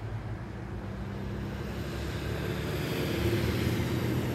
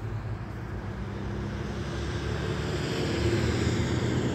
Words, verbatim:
(no speech)